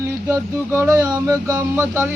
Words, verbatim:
લીધા તું ગળે અમે ગામમાં તારી